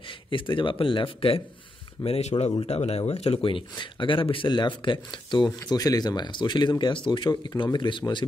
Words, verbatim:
इस तरह जब अपन लेफ़्ट गए, मैंने थोड़ा उल्टा बनाया हुआ है, चलो कोई नहीं। अगर आप इससे लेफ्ट गए तो सोशलिज्म आया। सोशलिज्म क्या है? Socio economic responsibility